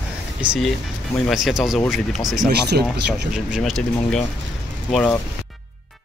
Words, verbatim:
Essayez. Moi il me reste quatorze euros, je vais dépenser ça moi maintenant. Je vais m'acheter des mangas. Voilà.